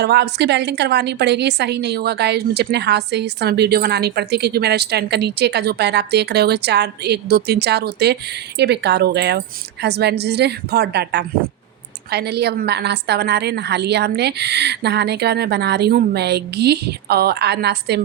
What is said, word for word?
करवा इसकी बेल्टिंग करवानी पड़ेगी, सही नहीं होगा गाइस। मुझे अपने हाथ से ही इस समय वीडियो बनानी पड़ती है क्योंकि मेरा स्टैंड का नीचे का जो पैर आप देख रहे होगे चार एक दो तीन चार होते ये बेकार हो गया। हस्बैंड जी ने बहुत डांटा। फाइनली अब नाश्ता बना रहे हैं, नहा लिया हमने। नहाने के बाद मैं बना रही हूँ मैगी और आज नाश्ते में